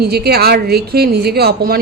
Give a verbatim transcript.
নিজেকে আর রেখে নিজেকে অপমানিত